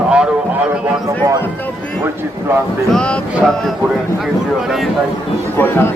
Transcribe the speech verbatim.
আরো আরো বর্ণময় বৈচিত্র্য আনতে শান্তিপুরের কেন্দ্রীয় ব্যবসায়িক কল্যাণ